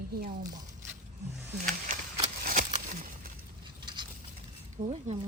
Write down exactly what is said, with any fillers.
เหี่ยวบอกโอ้ยงาม